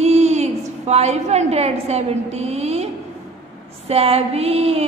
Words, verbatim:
six, five hundred seventy seven.